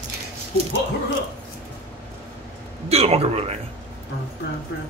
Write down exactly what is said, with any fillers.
Do the monkey rolling.